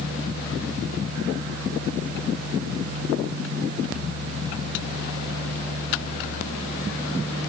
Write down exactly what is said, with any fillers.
(no speech)